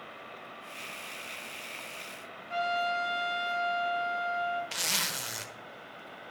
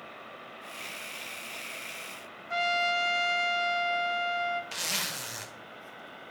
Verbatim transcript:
(no speech)